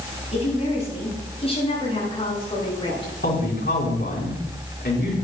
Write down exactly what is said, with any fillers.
If he marries me, he should never have cause for regret. Of becoming one, and you